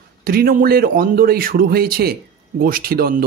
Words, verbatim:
তৃণমূলের অন্দরেই শুরু হয়েছে গোষ্ঠীদ্বন্দ্ব।